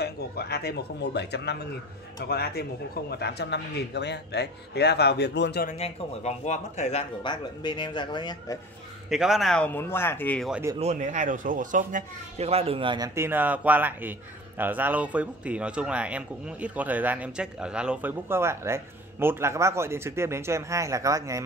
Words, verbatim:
Anh có A T một không một bảy trăm năm mươi nghìn, và còn A T một không không là tám trăm năm mươi nghìn các bác nhé. Đấy, thế là vào việc luôn cho nó nhanh, không phải vòng vo mất thời gian của bác lẫn bên em ra các bác nhé. Đấy. Thì các bác nào muốn mua hàng thì gọi điện luôn đến hai đầu số của shop nhé. Chứ các bác đừng nhắn tin qua lại thì ở Zalo Facebook thì nói chung là em cũng ít có thời gian em check ở Zalo Facebook các bạn. Đấy. Một là các bác gọi điện trực tiếp đến cho em, hai là các bác nhà em